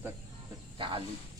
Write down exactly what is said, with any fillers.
Kali